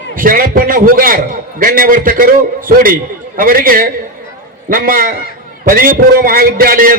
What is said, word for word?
ಶರಣಪ್ಪನ ಹೂಗಾರ್ ಗಣ್ಯ ವರ್ತಕರು ಸೋಡಿ ಅವರಿಗೆ ನಮ್ಮ ಪದವಿ ಪೂರ್ವ ಮಹಾವಿದ್ಯಾಲಯದ